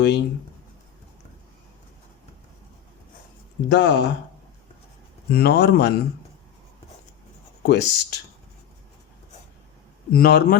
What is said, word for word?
the Norman quest. Norman